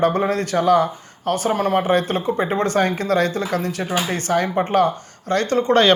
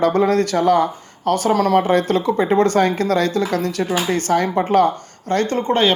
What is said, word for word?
డబ్బులు అనేది చాలా అవసరం అన్నమాట రైతులకు. పెట్టుబడి సాయం కింద రైతులకు అందించేటువంటి ఈ సాయం పట్ల రైతులు కూడా